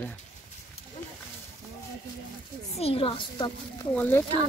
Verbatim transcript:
See, Rasta, pull it.